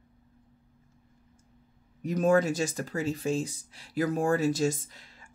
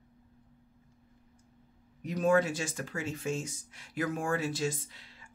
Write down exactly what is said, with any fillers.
You're more than just a pretty face. You're more than just